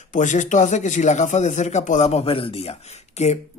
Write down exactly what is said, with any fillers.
pues esto hace que si la gafa de cerca podamos ver el día. Que